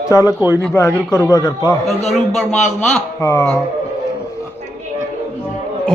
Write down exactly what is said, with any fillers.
ਚੱਲ ਕੋਈ ਨਹੀਂ, ਵਾਹਿਗੁਰੂ ਕਰੂਗਾ ਕਿਰਪਾ, ਕਰੂ ਪਰਮਾਤਮਾ। ਹਾਂ